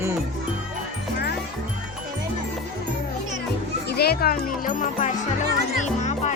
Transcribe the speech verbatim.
ఇదే కాలనీలో మా పాఠశాల ఉంది. మా